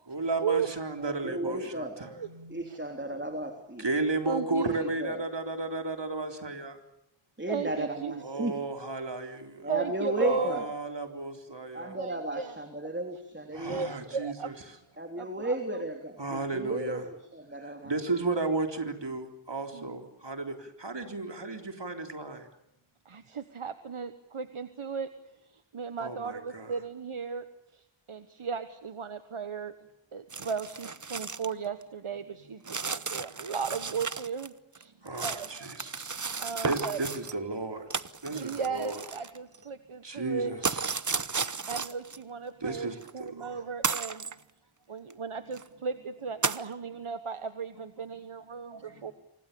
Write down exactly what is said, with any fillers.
Ulama shandara lebo shanta. Ishandara labasi. Kele moko remeda da da da da da da da basaya. Oh, hallelujah. Have your way, ah, Jesus. Have your way with it. Hallelujah. This is what I want you to do also. How did it, how did you how did you find this line? I just happened to click into it. Me and my oh daughter my was sitting here, and she actually wanted prayer. Well, she's twenty-four yesterday, but she's doing a lot of warfare. Oh, Jesus. Um, this, this is the Lord. This is yes, the Lord. I just clicked into Jesus. It. I know she wanted prayer. This is she came over, and when when I just clicked into that, I don't even know if I ever even been in your room before.